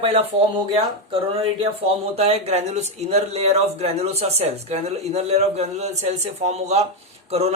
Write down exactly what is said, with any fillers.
पहला फॉर्म हो गया, करोनरिटिया फॉर्म होता है ग्रैन्युलोस inner layer of granulosa sales, granular inner layer of granulosa cell से फॉर्म होगा करोना